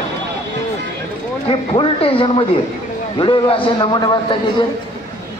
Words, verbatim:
हे full tension मध्ये video असे नमुने बघता की